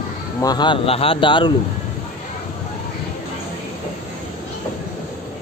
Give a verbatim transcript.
మహా రహదారులు